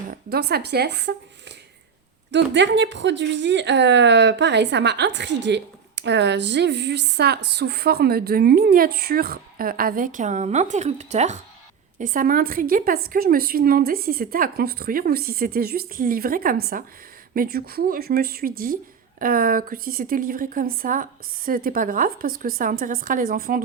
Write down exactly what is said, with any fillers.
dans sa pièce. Donc dernier produit, euh, pareil, ça m'a intriguée. Euh, j'ai vu ça sous forme de miniature euh, avec un interrupteur. Et ça m'a intriguée parce que je me suis demandé si c'était à construire ou si c'était juste livré comme ça. Mais du coup, je me suis dit euh, que si c'était livré comme ça, c'était pas grave parce que ça intéressera les enfants.